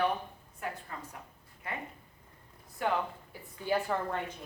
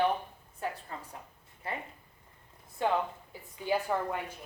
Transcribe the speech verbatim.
sex chromosome. Okay? So it's the S R Y gene.